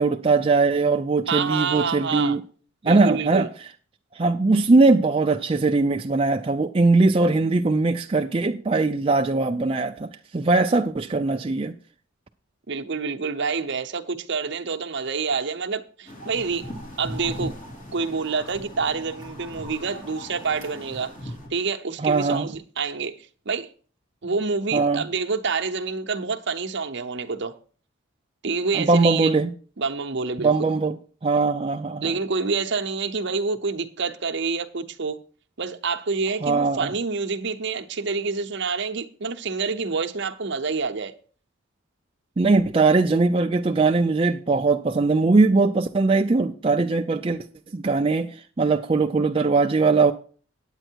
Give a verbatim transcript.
उड़ता जाए और वो चली वो हाँ चली, हाँ, है ना, बिल्कुल है ना। बिल्कुल। हाँ, उसने बहुत अच्छे से रीमिक्स बनाया था, वो इंग्लिश और हिंदी को मिक्स करके भाई लाजवाब बनाया था। तो वैसा कुछ करना चाहिए। बिल्कुल बिल्कुल भाई, वैसा कुछ कर दें तो तो मजा ही आ जाए मतलब। भाई री- अब देखो, कोई बोल रहा था कि तारे जमीन पे मूवी का दूसरा पार्ट बनेगा, ठीक है, उसके हाँ भी हाँ सॉन्ग्स आएंगे। भाई वो मूवी, अब हाँ। देखो तारे जमीन का बहुत फनी सॉन्ग है होने को तो, ठीक है, कोई ऐसे बम बम नहीं है। बोले। बम बम बोले, बम बिल्कुल। बम बोल। हाँ हाँ हाँ लेकिन हाँ। कोई भी ऐसा नहीं है कि भाई वो कोई दिक्कत करे या कुछ हो। बस आपको ये है कि वो फनी हाँ म्यूजिक भी इतने अच्छी तरीके से सुना रहे हैं कि मतलब सिंगर की वॉइस में आपको मजा ही आ जाए। नहीं, तारे जमी पर के तो गाने मुझे बहुत पसंद है, मूवी भी बहुत पसंद आई थी, और तारे जमी पर के गाने, मतलब खोलो खोलो दरवाजे वाला